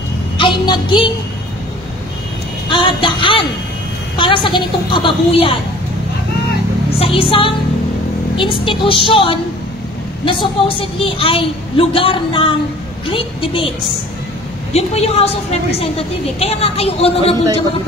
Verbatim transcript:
ay naging uh, daan para sa ganitong kababuyan sa isang institusyon na supposedly ay lugar ng great debates. Yun po yung House of Representatives. Eh. Kaya nga kayo honorable dyan mga